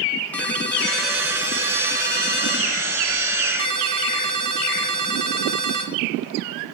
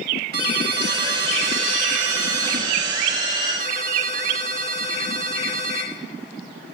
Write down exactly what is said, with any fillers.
(no speech)